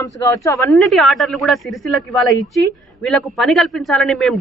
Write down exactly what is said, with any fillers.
కావచ్చు అవన్నిటి ఆర్డర్లు కూడా సిరిసిల్లకి ఇవాళ ఇచ్చి వీళ్ళకు పని కల్పించాలని మేము